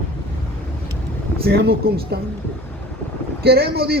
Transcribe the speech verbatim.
Seamos constantes. Queremos disfrutar.